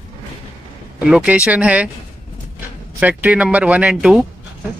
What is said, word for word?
Location है factory number one and to.